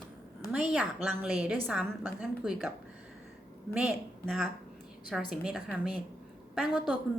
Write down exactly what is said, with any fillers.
ไม่อยากลังเลด้วยซ้ำบางท่านคุยกับเมษนะคะชาวราศีเมษลัคนาเมษแป้งว่าตัวคุณ